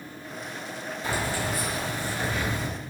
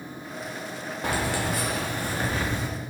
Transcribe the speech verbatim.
(no speech)